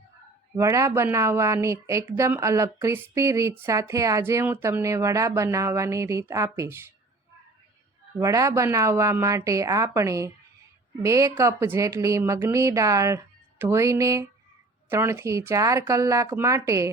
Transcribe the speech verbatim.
વડા બનાવવાની એકદમ અલગ ક્રિસ્પી રીત સાથે આજે હું તમને વડા બનાવવાની રીત આપીશ। વડા બનાવવા માટે આપણે બે કપ જેટલી મગની દાળ ધોઈને ત્રણથી ચાર કલાક માટે